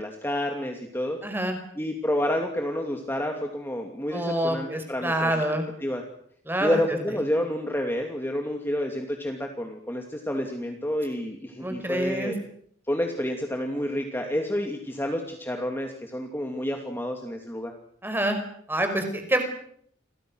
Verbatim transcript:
las carnes y todo, Ajá. y probar algo que no nos gustara fue como muy Oh, decepcionante pues para nuestras claro. expectativas. Y de Claro que repente sí. nos dieron un revés, nos dieron un giro de ciento ochenta con con este establecimiento y ¿Cómo y crees? fue fue una experiencia también muy rica. Eso y y quizá los chicharrones que son como muy afamados en ese lugar. Ajá. Ay, pues, qué qué